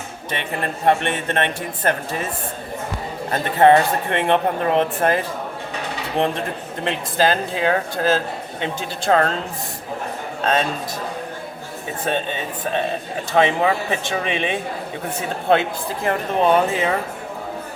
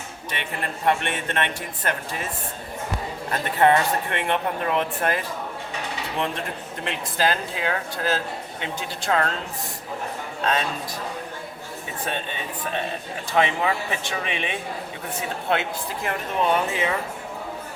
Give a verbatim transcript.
taken in probably the nineteen seventies, and the cars are queuing up on the roadside to go under the, the milk stand here to empty the churns, and it's a it's a, a time warp picture really. You can see the pipe sticking out of the wall here.